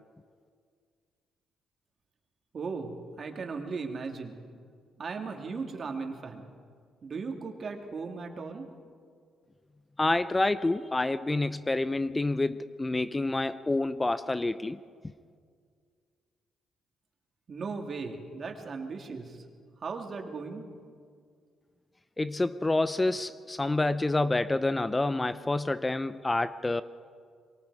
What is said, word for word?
Oh, I can only imagine. I am a huge ramen fan. Do you cook at home at all? I try to. I have been experimenting with making my own pasta lately. No way, that's ambitious. How's that going? It's a process. Some batches are better than other. My first attempt at uh,